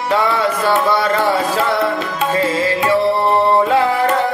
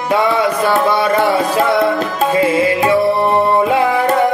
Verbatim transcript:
दस बरस खेलो